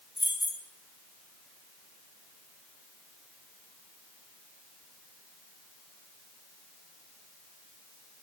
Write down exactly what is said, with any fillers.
(no speech)